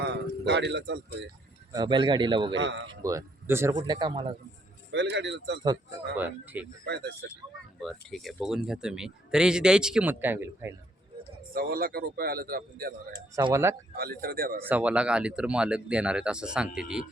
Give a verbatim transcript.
गाडीला चालतोय, अ, बैलगाडीला वगैरे. हां. बर दुसऱ्या कुठल्या कामाला बैलगाडीला चालतोय फक्त? बर ठीक आहे. फायद्यासाठी. बर ठीक आहे, बघून घ्या तुम्ही. तर याची द्यायची किंमत काय होईल फायनल? सव्वा लाख रुपये आले तर आपण देणार आहे. सव्वा लाख आले तर देणार आहे. सव्वा लाख आली तर मालक देणार आहेत असं सांगते ती.